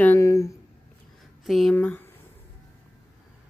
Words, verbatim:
theme.